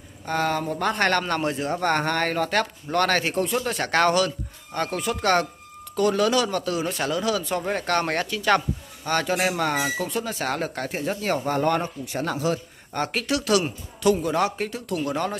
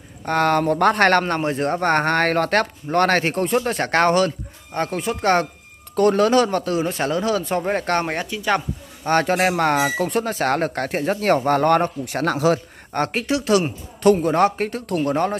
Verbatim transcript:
à, một bát hai mươi lăm nằm ở giữa và hai loa tép. Loa này thì công suất nó sẽ cao hơn, à, công suất à, côn lớn hơn và từ nó sẽ lớn hơn so với lại ca em ét chín trăm, à, cho nên mà công suất nó sẽ được cải thiện rất nhiều và loa nó cũng sẽ nặng hơn. À, kích thước thùng thùng của nó kích thước thùng của nó nó